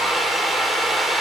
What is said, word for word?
(no speech)